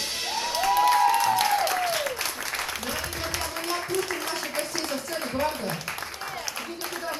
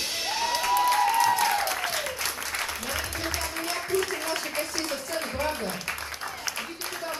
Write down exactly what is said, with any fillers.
Ну и, друзья, меня пустят наши гостей со сцены, правда? Идите сюда.